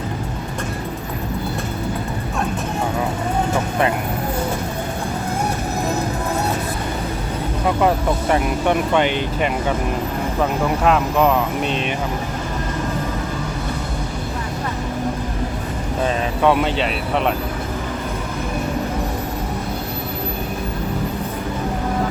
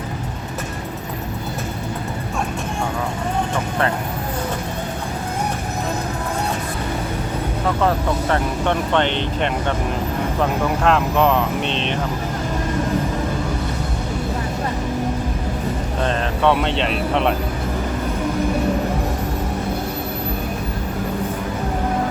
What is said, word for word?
ตกแต่งเขาก็ตกแต่งต้นไฟแข่งกันฝั่งตรงข้ามก็มีครับแต่ก็ไม่ใหญ่เท่าไหร่